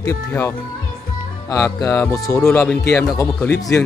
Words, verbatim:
tiếp theo. À, một số đôi loa bên kia em đã có một clip riêng